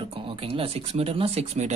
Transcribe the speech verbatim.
இருக்கும். ஓகேங்களா, six மீட்டர்னா six metre